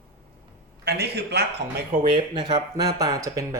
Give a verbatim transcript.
อันนี้คือปลั๊กของไมโครเวฟนะครับหน้าตาจะเป็นแบบ